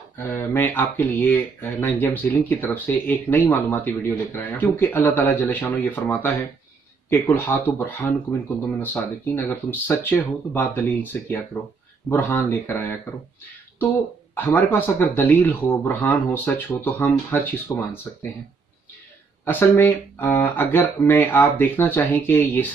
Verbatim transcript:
मैं आपके लिए नाइन जेम सीलिंग की तरफ से एक नई मालूमाती वीडियो लेकर आया, क्योंकि अल्लाह ताला जल्ल शानो ये फरमाता है कि कुल हातु बुरहानुकुम इन कुंतुम मिनस सादिकीन, अगर तुम सच्चे हो तो बात दलील से किया करो, बुरहान लेकर आया करो। तो हमारे पास अगर दलील हो, बुरहान हो, सच हो, तो हम हर चीज़ को मान सकते हैं। असल में अगर मैं आप देखना चाहें कि ये